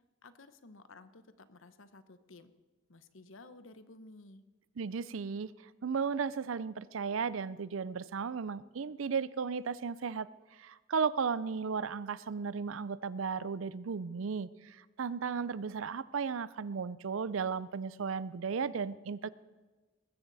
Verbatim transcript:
agar semua orang tuh tetap merasa satu tim, meski jauh dari bumi. Setuju sih, membangun rasa saling percaya dan tujuan bersama memang inti dari komunitas yang sehat. Kalau koloni luar angkasa menerima anggota baru dari bumi, tantangan terbesar apa yang akan muncul dalam penyesuaian budaya dan integrasi?